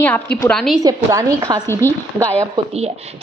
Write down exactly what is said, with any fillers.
आपकी पुरानी से पुरानी खांसी भी गायब होती है।